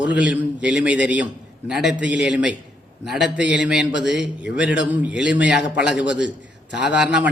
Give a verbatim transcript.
பொருள்களிலும் எளிமை தெரியும். நடத்தையில் எளிமை. நடத்தை எளிமை என்பது எவரிடமும் எளிமையாக பழகுவது. சாதாரண